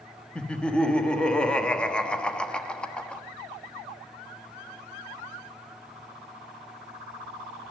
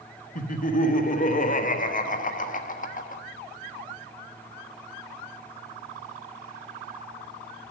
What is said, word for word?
(no speech)